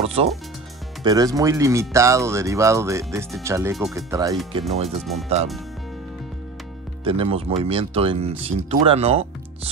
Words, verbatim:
torso, pero es muy limitado derivado de, de este chaleco que trae y que no es desmontable. Tenemos movimiento en cintura, ¿no?